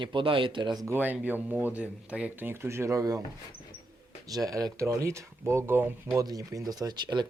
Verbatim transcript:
Nie podaję teraz gołębiom młodym, tak jak to niektórzy robią, że elektrolit, bo gołąb młody nie powinien dostać elektrolit.